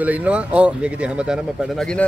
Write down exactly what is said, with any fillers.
වෙලා ඉන්නවා මේකේ හැමතැනම පැන නගින